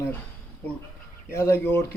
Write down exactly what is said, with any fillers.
ya da yoğurt